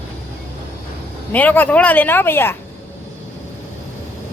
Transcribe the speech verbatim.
मेरे को थोड़ा देना भैया।